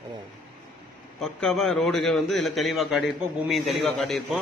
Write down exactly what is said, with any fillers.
பக்காவா ரோடுக வந்து எல்லாம் தெளிவா காட்டியிருப்போம், பூமியும் தெளிவா காட்டியிருப்போம்.